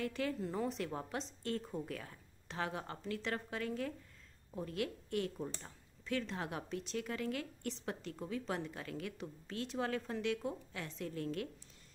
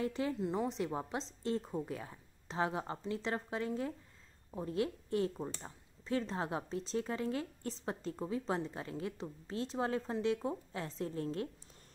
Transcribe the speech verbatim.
थे, नौ से वापस एक हो गया है। धागा अपनी तरफ करेंगे और ये एक उल्टा, फिर धागा पीछे करेंगे, इस पत्ती को भी बंद करेंगे। तो बीच वाले फंदे को ऐसे लेंगे,